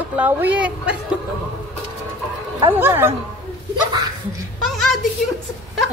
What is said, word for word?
Klawi eh. Ano na? Pang-adik yung